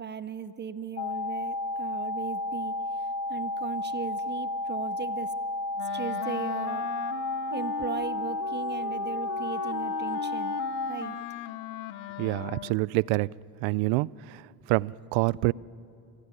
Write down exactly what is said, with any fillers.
awareness, they may always, uh, always be unconsciously project the stress they uh, employ working and they will creating attention, right? Yeah, absolutely correct. And you know, from corporate